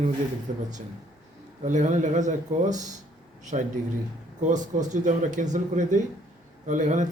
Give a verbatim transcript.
মধ্যে দেখতে পাচ্ছেন। তাহলে এখানে লেখা যায় কস ষাট ডিগ্রি। কস কস যদি আমরা ক্যান্সেল করে দিই তাহলে এখানে